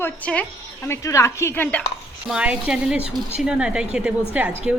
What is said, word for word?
হচ্ছে আমি একটু রাখি এখানটা। মায়ের চ্যানেলে শুট ছিল না তাই খেতে বসতে আজকেও